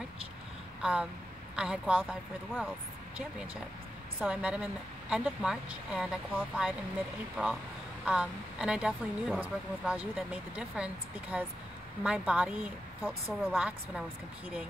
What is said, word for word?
um, I had qualified for the World Championships. So I met him in the end of March, and I qualified in mid-April. Um, and I definitely knew wow. I was working with Raju that made the difference, because my body felt so relaxed when I was competing.